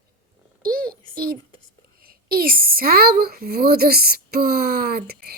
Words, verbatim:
І, і, і сам водоспад.